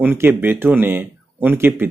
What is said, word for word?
उनके बेटों ने उनके